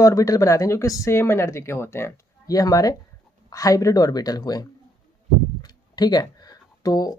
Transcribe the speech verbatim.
Orbital बनाते हैं जो कि सेम एनर्जी के होते हैं, ये हमारे हाइब्रिड ऑर्बिटल हुए, ठीक है। तो